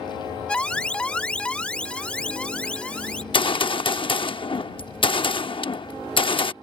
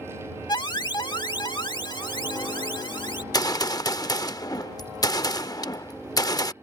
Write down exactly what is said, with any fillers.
(no speech)